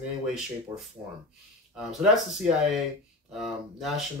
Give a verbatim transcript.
in any way, shape, or form. Um, so that's the C I A, um, National